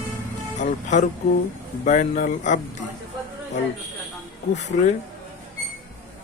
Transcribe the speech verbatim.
আল ফারকু বাইনাল আবদি আল কুফরে